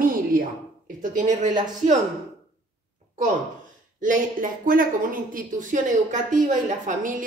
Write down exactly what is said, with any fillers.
familia. Esto tiene relación con la, la escuela como una institución educativa y la familia